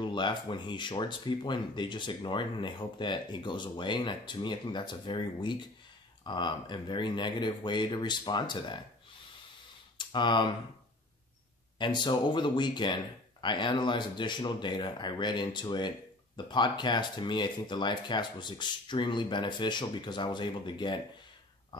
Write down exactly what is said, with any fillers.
left when he shorts people and they just ignore it and they hope that it goes away. And that, to me, I think that's a very weak um, and very negative way to respond to that. Um, and so over the weekend, I analyzed additional data. I read into it. The podcast, to me, I think the Livecast was extremely beneficial because I was able to get